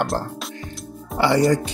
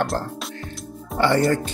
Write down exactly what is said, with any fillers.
Aí aqui